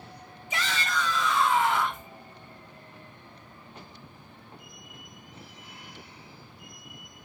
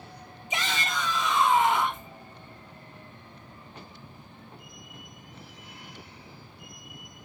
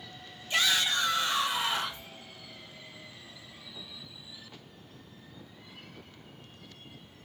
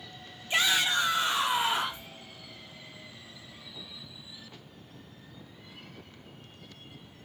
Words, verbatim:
Get off!